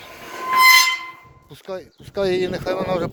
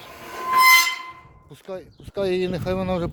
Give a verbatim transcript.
Пускай, пускай її, нехай вона вже